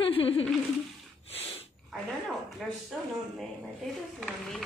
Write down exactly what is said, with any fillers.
I don't know. There's still no name. I think there's no name.